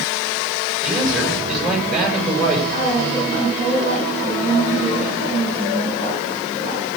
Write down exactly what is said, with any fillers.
answer is like that of the wife.